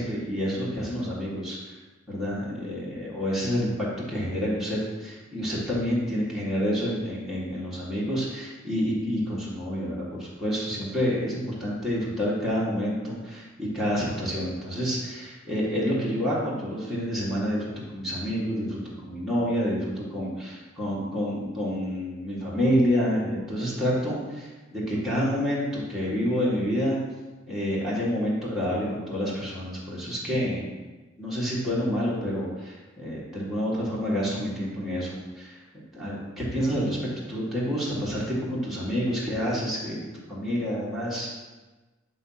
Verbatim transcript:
y eso es lo que hacen los amigos, ¿verdad? Eh, o ese es el impacto que genera en usted, y usted también tiene que generar eso en, en- en- en los amigos y, y- y con su novia, ¿verdad? Por supuesto, siempre es importante disfrutar cada momento y cada situación. Entonces, eh, es lo que yo hago todos los fines de semana, disfruto con mis amigos, disfruto con mi novia, disfruto con, con, con, con mi familia. Entonces trato de que cada momento que vivo de mi vida eh, haya un momento agradable con todas las personas. Por eso es que no sé si es bueno o malo, pero eh, de alguna u otra forma gasto mi tiempo en eso. Ah, ¿qué piensas al respecto? ¿Tú te gusta pasar tiempo con tus amigos? ¿Qué haces? ¿Qué- ¿Tu familia además?